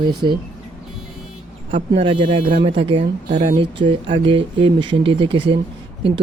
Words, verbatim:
হয়েছে। আপনারা যারা গ্রামে থাকেন তারা নিশ্চয়ই আগে এই মেশিনটি দেখেছেন, কিন্তু